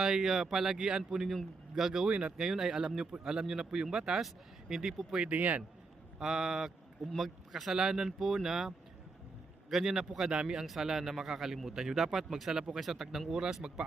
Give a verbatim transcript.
ay uh, palagian po ninyong gagawin at ngayon ay alam nyo, po, alam nyo na po yung batas, hindi po pwede yan. Uh, magkasalanan po na ganyan na po kadami ang sala na makakalimutan nyo. Dapat magsala po kayo sa tag ng oras, magpa